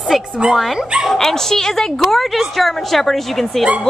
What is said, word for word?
six one, and she is a gorgeous German Shepherd, as you can see.